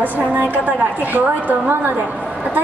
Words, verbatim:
知らない方が結構多いと思うので、私